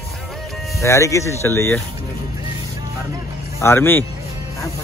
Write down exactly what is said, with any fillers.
तैयारी किस चीज चल रही है? आर्मी।